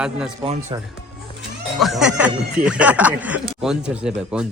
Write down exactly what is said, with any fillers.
આજના સ્પોન્સર કોન્સર છે ભાઈ, કોન્સર